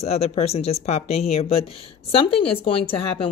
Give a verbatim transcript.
This other person just popped in here, but something is going to happen